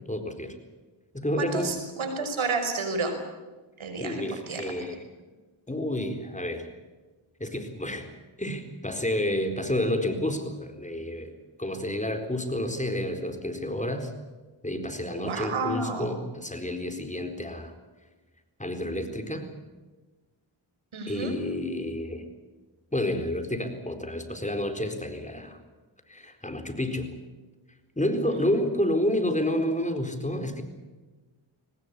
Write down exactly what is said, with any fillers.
todo por tierra. Es que, ¿Cuántos, ¿Cuántas horas te duró el viaje por tierra? eh, uy, a ver, es que bueno, pasé, pasé una noche en Cusco, de, como hasta llegar a Cusco, no sé, de unas quince horas, de ahí pasé la noche en Cusco, ¡Wow! salí el día siguiente a, a la hidroeléctrica, Ujú. y bueno, en la hidroeléctrica otra vez pasé la noche hasta llegar a, a Machu Picchu. Lo único, lo único, lo único que no, no, no me gustó es que